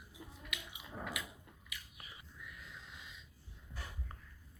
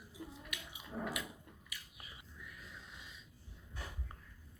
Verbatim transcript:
(no speech)